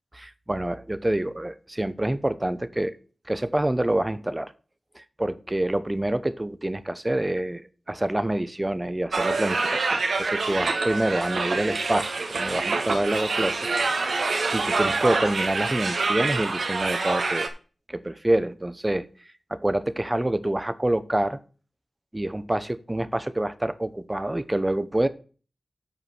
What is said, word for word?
Bueno, eh, yo te digo, eh, siempre es importante que, que sepas dónde lo vas a instalar, porque lo primero que tú tienes que hacer es hacer las mediciones y hacer la planificación. Entonces tú vas primero a medir el espacio donde vas a instalar el Lego Closet y tú tienes que determinar las dimensiones y el diseño adecuado que, que prefieres. Entonces, acuérdate que es algo que tú vas a colocar y es un espacio, un espacio que va a estar ocupado y que luego puede